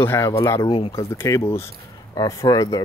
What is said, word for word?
You'll have a lot of room because the cables are further